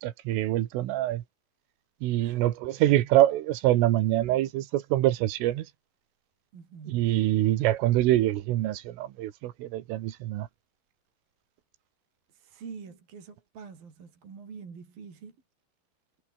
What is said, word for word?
a que he vuelto nada. Y no pude seguir, tra- o sea, en la mañana hice estas conversaciones Ujú. y ya cuando llegué al gimnasio, no, me dio flojera, ya no hice nada. Sí, es que eso pasa, o sea, es como bien difícil.